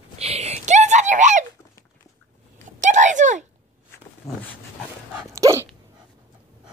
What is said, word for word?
Get it on your head! Get this way! Get it!